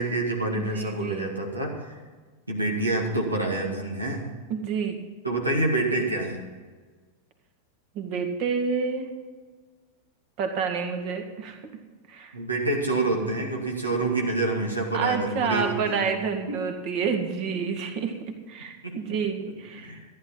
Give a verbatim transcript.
के ज़माने में ऐसा बोला जाता था कि बेटियाँ अब तो पराया धन है। जी। तो बताइए बेटे क्या है? बेटे पता नहीं मुझे। बेटे चोर होते हैं क्योंकि चोरों की नजर हमेशा पराये धन अच्छा, पर ही होती पढ़ाई है। धन पे होती है। जी जी जी।